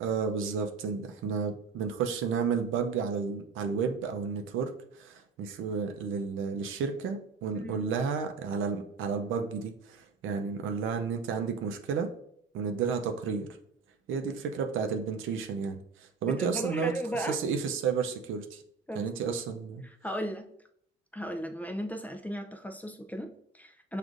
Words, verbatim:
اه بالظبط، إن احنا بنخش نعمل باج على ال... على الويب او النتورك، مش لل... للشركة، ونقول لها على ال... على الباج دي. يعني نقول لها ان انت عندك مشكلة، وندي لها تقرير. هي دي الفكرة بتاعت البنتريشن يعني. طب انت اصلا بتقدروا ناوي حلو تتخصصي بقى. ايه في السايبر سيكيورتي؟ يعني طب انت اصلا. هقول لك هقول لك بما ان انت سألتني على التخصص وكده،